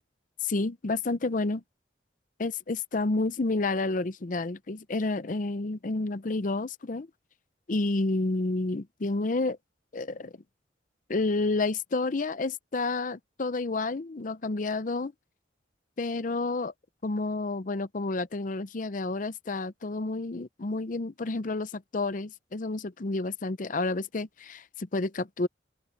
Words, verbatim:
Sí, bastante bueno. Es, está muy similar al original, que es- era en, en la Play dos, creo. Y tiene... eh, la historia está toda igual, no ha cambiado, pero como, bueno, como la tecnología de ahora está todo muy, muy bien. Por ejemplo, los actores, eso me sorprendió bastante. Ahora ves que se puede capturar.